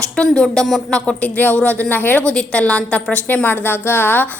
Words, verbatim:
ಅಷ್ಟೊಂದು ದೊಡ್ಡ ಅಮೌಂಟ್ನ ಕೊಟ್ಟಿದ್ರೆ ಅವರು ಅದನ್ನು ಹೇಳ್ಬೋದಿತ್ತಲ್ಲ ಅಂತ ಪ್ರಶ್ನೆ ಮಾಡಿದಾಗ